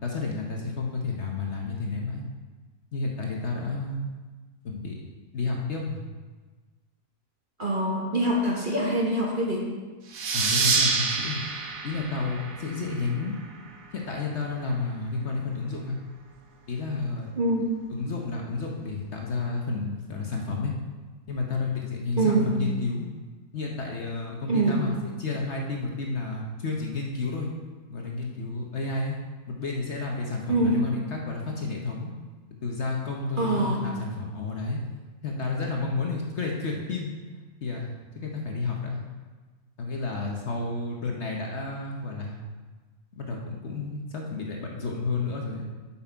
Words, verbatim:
Tao xác định là tao sẽ không có thể nào mà làm như thế này mãi. Nhưng hiện tại thì tao đã chuẩn bị đi học tiếp rồi. Ờ, đi học thạc sĩ à hay đi học cái gì? À đây là đi học thạc sĩ. Ý là tao dễ dễ nhánh. Hiện tại thì tao đang làm liên quan đến phần ứng dụng á. Ý là Ừ. ứng dụng là ứng dụng để tạo ra phần gọi là sản phẩm ấy. Nhưng mà tao đang định diện nhánh Ừ. sang phần nghiên cứu. Như hiện tại ờ, công ty tao Ừ. sẽ chia là hai team, một team là chuyên chỉ nghiên cứu thôi, gọi là nghiên cứu a i ấy. Một bên thì sẽ làm về sản phẩm là liên quan đến các gọi là phát triển hệ thống, từ gia công Ờ. tới ờ, làm sản phẩm. Ồ đấy. Thì tao rất là mong muốn để có thể chuyển team thì à, trước tiên ta phải đi học đã. Tao nghĩ là sau đợt này đã gọi là bắt đầu cũng cũng sắp chuẩn bị lại bận rộn hơn nữa rồi.